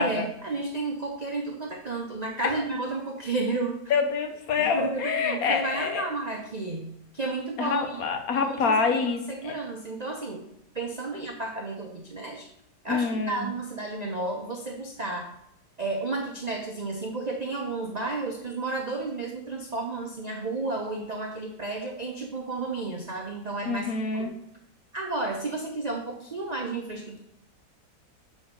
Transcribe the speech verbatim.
É, a gente tem coqueiro em tudo quanto é canto. Na casa de minha avó tem um coqueiro. Meu Deus do céu. Você vai É, andar uma aqui, que é muito bom rapa- e muito se- rapaz. segurança. Então, assim, pensando em apartamento ou kitnet, eu acho que dá Hum, numa cidade menor você buscar é, uma kitnetzinha, assim, porque tem alguns bairros que os moradores mesmo transformam, assim, a rua ou então aquele prédio em tipo um condomínio, sabe? Então é mais seguro. uhum. Agora, se você quiser um pouquinho mais de infraestrutura,